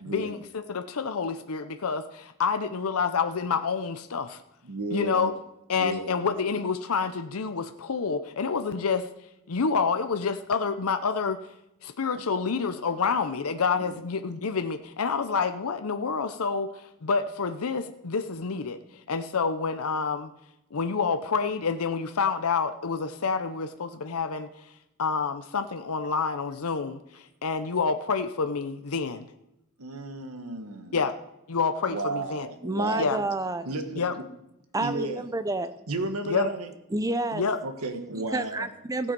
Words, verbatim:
being yeah. sensitive to the Holy Spirit, because I didn't realize I was in my own stuff, yeah. you know, and, yeah. and what the enemy was trying to do was pull. And it wasn't just you all, it was just other my other spiritual leaders around me that God has given me. And I was like, what in the world? So, but for this, this is needed. And so when um when you all prayed, and then when you found out it was a Saturday, we were supposed to be having um something online on Zoom, and you all prayed for me then. Mm. Yeah, you all prayed wow. for me then. My yeah. God. Yep. I yeah. remember that. You remember yep. that? Yes. Yep. Okay. Wow. Because I remember